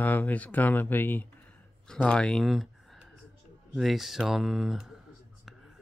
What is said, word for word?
So it's gonna be playing this on